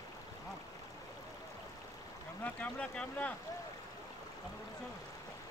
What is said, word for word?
Camera, camera, camera. Kalau begitu,